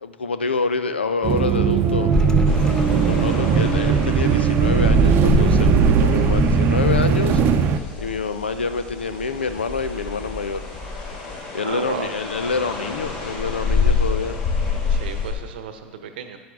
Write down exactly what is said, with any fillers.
Como te digo, ahorita, ahora de adulto, nosotros tenía diecinueve años, entonces diecinueve años, y mi mamá ya me tenía a mí, mi hermano y mi hermana mayor. Y él era, él, él era un niño, él era un niño todavía. Sí, pues eso es bastante pequeño.